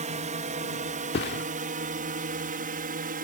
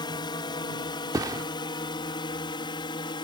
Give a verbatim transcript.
(no speech)